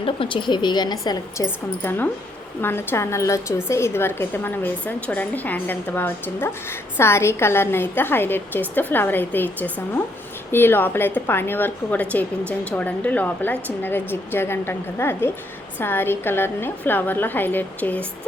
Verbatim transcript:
కొంచెం హెవీగానే సెలెక్ట్ చేసుకుంటాను. మన ఛానల్లో చూసే ఇదివరకు అయితే మనం వేసాం. చూడండి హ్యాండ్ ఎంత బాగా వచ్చిందో. సారీ కలర్ని అయితే హైలైట్ చేస్తూ ఫ్లవర్ అయితే ఇచ్చేసాము. ఈ లోపల అయితే పానీ వర్క్ కూడా చేయించాను. చూడండి లోపల చిన్నగా జిగ్ జాగ్ అంటాం కదా, అది సారీ కలర్ని ఫ్లవర్లో హైలైట్ చేస్తూ